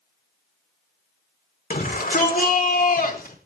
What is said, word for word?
Come on!